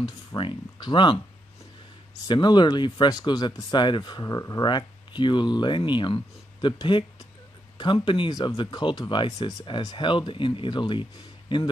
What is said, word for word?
frame drum. Similarly, frescoes at the site of Her Herculaneum depict companies of the cult of Isis as held in Italy